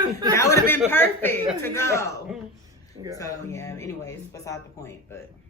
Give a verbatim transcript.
That would have been perfect to go. Yeah. So yeah. Anyways, beside the point, but.